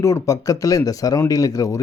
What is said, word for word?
road பக்கத்தில் இந்த சரௌண்டிங்கில் இருக்கிற ஒரு